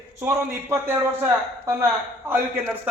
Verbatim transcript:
ಸುಮಾರು ಒಂದು ಇಪ್ಪತ್ತೆರಡು ವರ್ಷ ತನ್ನ ಆಳ್ವಿಕೆ ನಡೆಸ್ತಾರೆ.